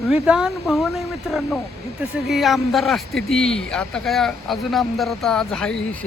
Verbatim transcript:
विधान भवन आहे मित्रांनो, इथं सगळी आमदार असते ती. आता काय अजून आमदार आता आज आहे